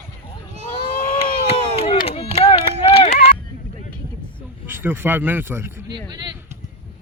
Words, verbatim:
Still five minutes left. Yeah.